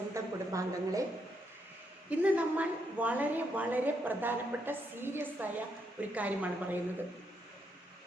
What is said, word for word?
സ്വന്തം കുടുംബാംഗങ്ങളെ, ഇന്ന് നമ്മൾ വളരെ വളരെ പ്രധാനപ്പെട്ട സീരിയസ് ആയ ഒരു കാര്യമാണ് പറയുന്നത്.